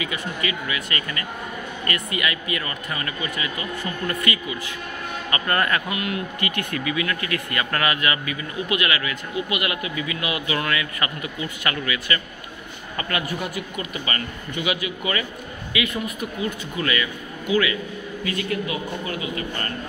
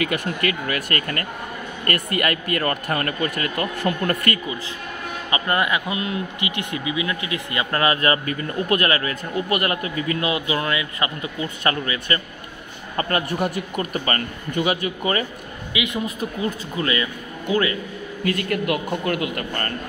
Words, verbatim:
Education trade রয়েছে এখানে ACIP এর অর্থায়নে পরিচালিত সম্পূর্ণ ফ্রি কোর্স। আপনারা এখন টিটিসি বিভিন্ন টিটিসি আপনারা যারা বিভিন্ন উপজেলায় রয়েছেন উপজেলাতে বিভিন্ন ধরনের সাধারণত কোর্স চালু রয়েছে, আপনারা যোগাযোগ করতে পারেন। যোগাযোগ করে এই সমস্ত কোর্সগুলো করে নিজেকে দক্ষ করে তুলতে পারেন।